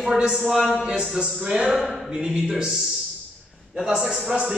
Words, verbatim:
For this one is the square millimeters. Let us express the